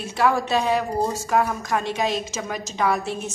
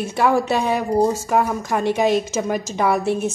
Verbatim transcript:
छिलका होता है वो उसका हम खाने का एक चम्मच डाल देंगे